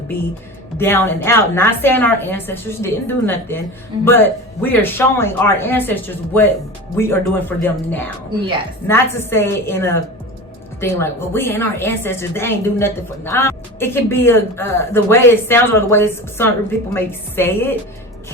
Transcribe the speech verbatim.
be down and out. Not saying our ancestors didn't do nothing, mm-hmm. but we are showing our ancestors what we are doing for them now. Yes. Not to say in a thing like, well, we ain't our ancestors, they ain't do nothing for now. It could be a uh, the way it sounds or the way certain people may say it